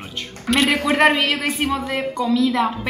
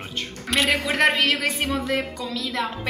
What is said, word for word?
Me recuerda al vídeo que hicimos de comida